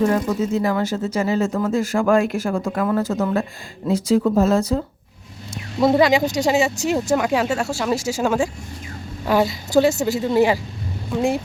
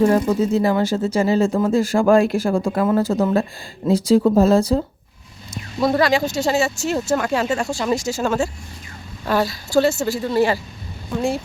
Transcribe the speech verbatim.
বন্ধুরা প্রতিদিন আমার সাথে চ্যানেলে তোমাদের সবাইকে স্বাগত। কেমন আছো তোমরা? নিশ্চয়ই খুব ভালো আছো। বন্ধুরা আমি এখন স্টেশনে যাচ্ছি, হচ্ছে মাকে আনতে। দেখো সামনে স্টেশন আমাদের, আর চলে এসছে, বেশি দূর নেই আর। আপনি